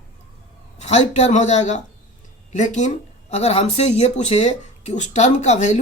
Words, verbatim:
Five term हो जाएगा। लेकिन अगर हमसे ये पूछे कि उस टर्म का वैल्यू